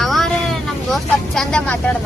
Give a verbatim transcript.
ಅವಾರ ನಮ್ ದೋಸ್ತ ಚಂದ ಮಾತಾಡ್ದ.